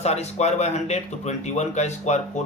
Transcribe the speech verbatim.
सारी square by hundred, तो twenty one का स्क्वायर फोर